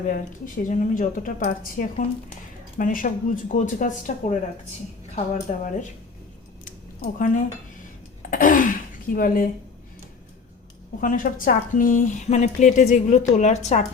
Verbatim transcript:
আর কি, সেই জন্য আমি যতটা পারছি এখন মানে সব গোছ গাছটা করে রাখছি খাবার দাবারের। ওখানে কি বলে, ওখানে সব চাটনি মানে প্লেটে যেগুলো তোলার চাটনি